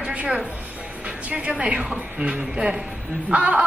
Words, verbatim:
就是其实真没有。嗯，对。啊啊。